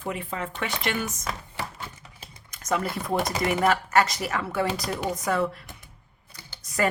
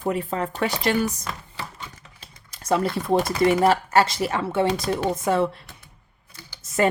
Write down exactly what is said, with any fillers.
forty-five questions. So I'm looking forward to doing that. Actually, I'm going to also